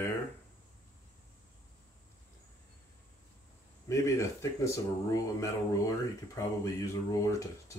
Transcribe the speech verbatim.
there. Maybe the thickness of a rule, a metal ruler. You could probably use a ruler to, to